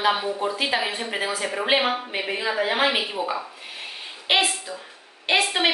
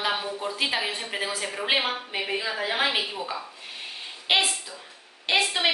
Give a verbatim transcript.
muy cortita, que yo siempre tengo ese problema, me pedí una talla más y me he equivocado. Esto, esto me